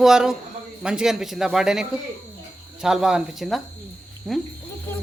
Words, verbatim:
వారు మంచిగా అనిపించిందా బర్త్డే నీకు? చాలా బాగా అనిపించిందా?